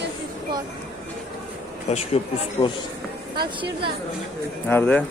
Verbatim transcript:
Spor. Taşköprü Spor. Bak şurada. Nerede?